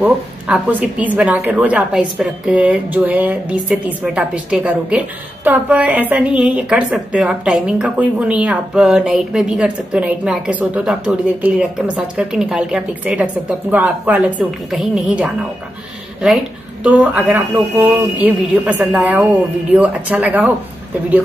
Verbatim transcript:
तो आपको उसके पीस बनाकर रोज आप आइस पे रख के जो है बीस से तीस मिनट आप स्टे करोगे तो आप ऐसा नहीं है, ये कर सकते हो आप, टाइमिंग का कोई वो नहीं है, आप नाइट में भी कर सकते हो, नाइट में आके सोते हो तो आप थोड़ी देर के लिए रख के मसाज करके निकाल के आप एक साइड रख सकते हो, आपको आपको अलग से उठ के कहीं नहीं जाना होगा, राइट। तो अगर आप लोगों को ये वीडियो पसंद आया हो, वीडियो अच्छा लगा हो तो वीडियो